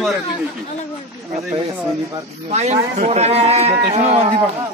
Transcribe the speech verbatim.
Apa ya sini? Main